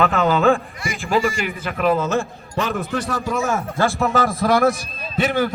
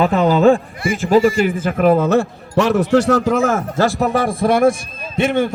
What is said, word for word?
ата алалы, birinchi bo'ldi kezni chaqirib olali. Bordingiz, tinchlanib turali. Yosh bolalar, so'ranish bir minut